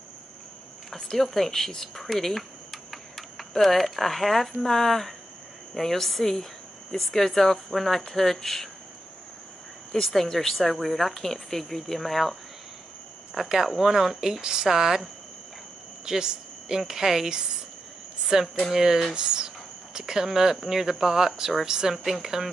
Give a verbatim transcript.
I still think she's pretty. But I have my, now you'll see, this goes off when I touch. These things are so weird, I can't figure them out. I've got one on each side, just in case something is to come up near the box, or if something comes